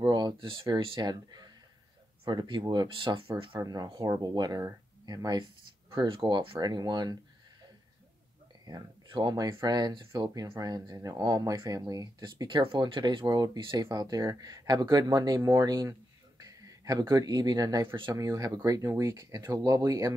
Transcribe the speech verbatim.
We're all just very sad for the people who have suffered from the horrible weather. And my prayers go out for anyone. And to all my friends, Philippine friends, and all my family. Just be careful in today's world. Be safe out there. Have a good Monday morning. Have a good evening and night for some of you. Have a great new week. And to lovely Emmy.